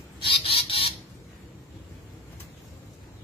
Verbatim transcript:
(no speech)